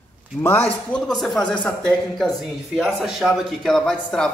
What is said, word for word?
Mas quando você fazer essa técnicazinha de enfiar essa chave aqui, que ela vai destravar